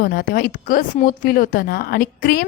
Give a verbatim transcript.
ना तेव्हा इतकं स्मूथ फील होतं ना आणि क्रीम